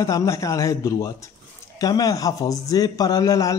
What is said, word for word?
عم نحكي عن هاي الدروات. كمان حفظ زي باراليل على